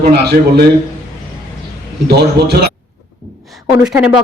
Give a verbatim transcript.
আসে বলে দশ বছর অনুষ্ঠানে